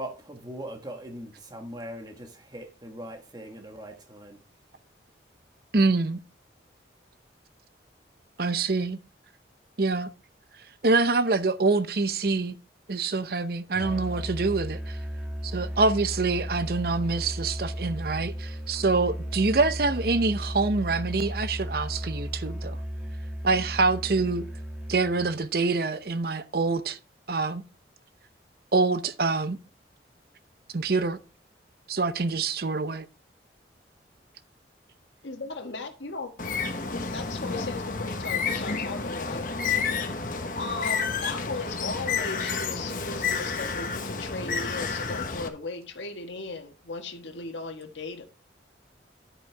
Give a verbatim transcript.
drop of water got in somewhere and it just hit the right thing at the right time. Mm, I see. Yeah. And I have like an old P C. It's so heavy. I don't know what to do with it. So obviously I do not miss the stuff in, right? So do you guys have any home remedy? I should ask you too though. Like how to get rid of the data in my old um, old um, computer so I can just store it away. Is that a Mac? You don't. That's twenty-six degrees on I'm talking about. Um, Apple is always to trade in, so don't throw it away. Trade it in once you delete all your data.